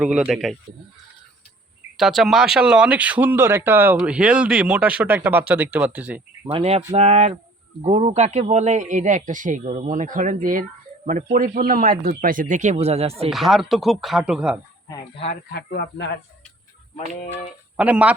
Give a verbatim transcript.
গুলো দেখাই। আচ্ছা মাশাআল্লাহ অনেক সুন্দর একটা হেলদি মোটা সোটা একটা বাচ্চা দেখতে পাচ্ছি। মানে আপনার গরু কাকে বলে এটা একটা সেই গরু, মনে করেন যে মানে পরিপূর্ণ মায়ের দুধ পাইছে দেখে বোঝা যাচ্ছে। ঘাড় তো খুব খাটো ঘাড়। হ্যাঁ ঘাড় খাটো আপনার মানে মানে